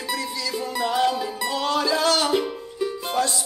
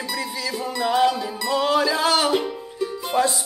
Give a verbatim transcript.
sempre vivo na memória, faz